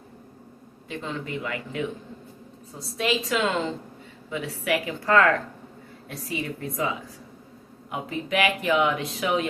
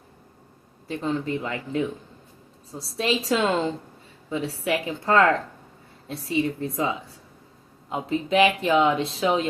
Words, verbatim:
they're going to be like new. So stay tuned for the second part and see the results. I'll be back, y'all, to show you